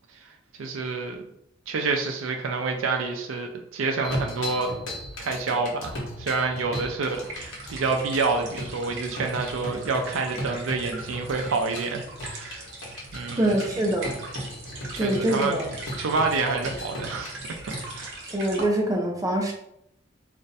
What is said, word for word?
就是确确实实可能为家里是节省了很多开销吧。虽然有的是比较必要的，比如说我一直劝他说要看着灯，对眼睛会好一点。嗯，对，是的，确实他们出发点还是好的。这个就是可能方式